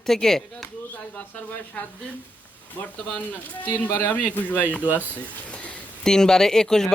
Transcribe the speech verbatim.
থেকে এটা দুধ আজ বাচ্চার বয়স সাত দিন, বর্তমান তিনবারে আমি একুশ বাইশ দুধ আসছে, তিনবারে একুশ